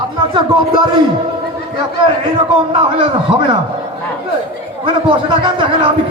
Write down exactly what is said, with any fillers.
আপনার যে গমদারি এরকম না হলে হবে না। ওখানে বসে থাকেন, দেখেন আমি